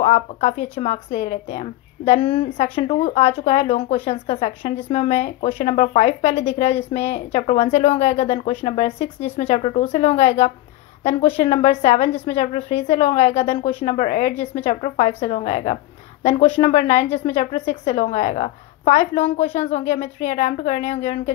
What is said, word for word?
आप काफ़ी अच्छे मार्क्स ले लेते हैं। देन सेक्शन टू आ चुका है लॉन्ग क्वेश्चंस का सेक्शन, जिसमें हमें क्वेश्चन नंबर फाइव पहले दिख रहा है जिसमें चैप्टर वन से लॉन्ग आएगा। देन क्वेश्चन नंबर सिक्स जिसमें चैप्टर टू से लॉन्ग आएगा। देन क्वेश्चन नंबर सेवन जिसमें चैप्टर थ्री से लॉन्ग आएगा। देन क्वेश्चन नंबर एट जिसमें चैप्टर फाइव से लॉन्ग आएगा। देन क्वेश्चन नंबर नाइन जिसमें चैप्टर सिक्स से लॉन्ग आएगा। फाइव लॉन्ग क्वेश्चंस होंगे, हमें थ्री अटैम्प्ट करने होंगे, उनके